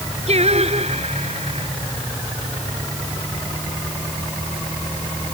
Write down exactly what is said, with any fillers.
(no speech)